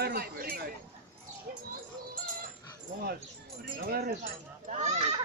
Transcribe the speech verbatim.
Давай, давай,